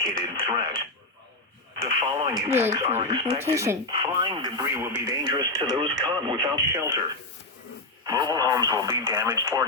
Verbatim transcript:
hidden threat. The following impacts are expected. Flying debris will be dangerous to those caught without shelter. Mobile homes will be damaged or